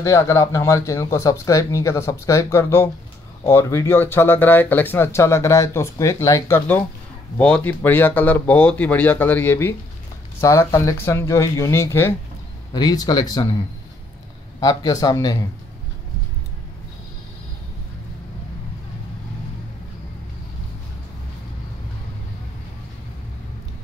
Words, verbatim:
अगर आपने हमारे चैनल को सब्सक्राइब नहीं किया तो सब्सक्राइब कर दो, और वीडियो अच्छा लग रहा है, कलेक्शन अच्छा लग रहा है तो उसको एक लाइक कर दो। बहुत ही बढ़िया कलर, बहुत ही बढ़िया कलर, ये भी सारा कलेक्शन जो है यूनिक है, रिच कलेक्शन है, आपके सामने है।